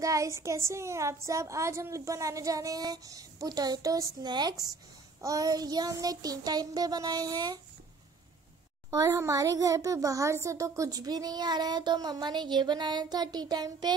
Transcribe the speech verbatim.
Guys कैसे हैं आप सब। आज हम लोग बनाने जा रहे हैं पोटैटो स्नैक्स और ये हमने तीन टाइम पे बनाए हैं और हमारे घर पे बाहर से तो कुछ भी नहीं आ रहा है तो मम्मा ने ये बनाया था टी टाइम पे।